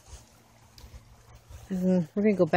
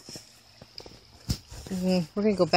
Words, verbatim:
Mm, we're gonna go back.